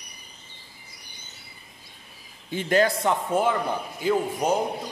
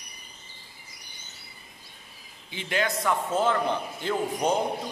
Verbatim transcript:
E dessa forma eu volto